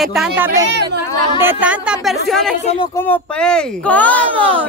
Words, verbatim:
De tantas, de tantas versiones. Somos como Pey. ¿Cómo?